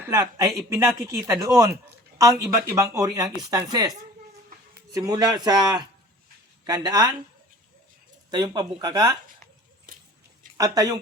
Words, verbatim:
ay ipinakikita doon ang iba't ibang uri ng instances. Simula sa kandaan, tayong pabukaka, at tayong